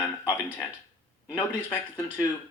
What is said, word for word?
of intent. Nobody expected them to